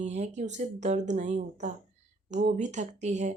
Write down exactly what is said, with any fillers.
है कि उसे दर्द नहीं होता, वो भी थकती है